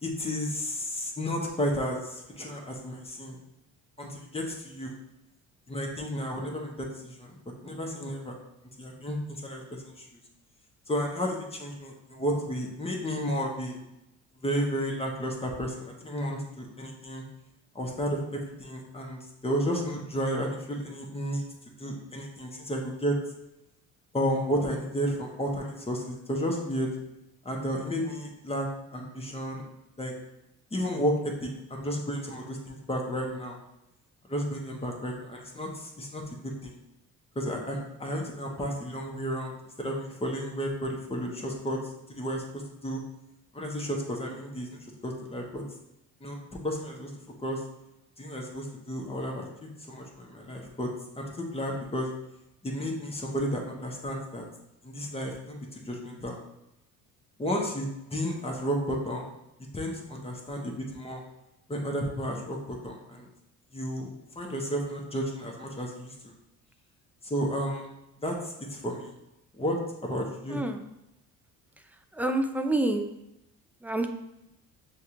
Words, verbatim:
It is not quite as fictional as it might seem. Until it gets to you, you might think now, I will never make that decision, but never say never until you have been inside that person's shoes. So, and how did it change me? In what way? It made me more of a very, very lackluster person. I didn't want to do anything. I was tired of everything, and there was just no drive. I didn't feel any need to do anything since I could get um, what I needed from alternate sources. It was just weird, and uh, it made me lack ambition, like even work ethic. I'm just bringing some of those things back right now. I'm just bringing them back right now. And it's not, it's not a good thing because I, I, I want to now pass the long way around instead of me following where everybody followed shortcuts to do what I'm supposed to do. When I say shortcuts, I mean these no shortcuts to life, but you know, focusing where I'm supposed to focus, doing what I'm supposed to do. I would have achieved so much more in my life, but I'm still glad because it made me somebody that understands that in this life, don't be too judgmental. Once you've been at rock bottom, you tend to understand a bit more when other people are at rock bottom, and you find yourself not judging as much as you used to. So um, that's it for me. What about you? Hmm. Um, for me, I'm